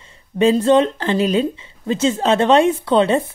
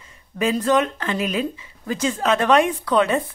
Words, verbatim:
benzol aniline, which is otherwise called as